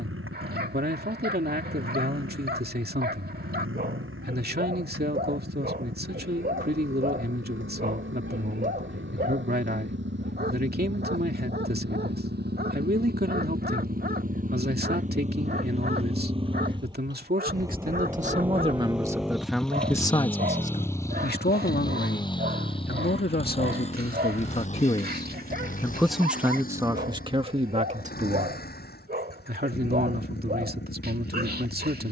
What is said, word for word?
But I felt it an act of gallantry to say something, and the shining sail close to us made such a pretty little image of itself at the moment in her bright eye, that it came into my head to say this. I really couldn't help thinking, as I sat taking in all this, that the misfortune extended to some other members of that family besides Missus Gunn. We strolled along the rail, and loaded ourselves with things that we thought curious, and put some stranded starfish carefully back into the water. I hardly know enough of the race at this moment to be quite certain